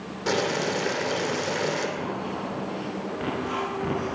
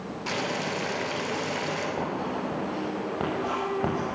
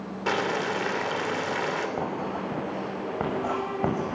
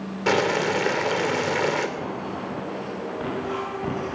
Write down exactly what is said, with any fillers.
(no speech)